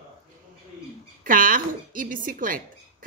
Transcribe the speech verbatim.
carro e bicicleta.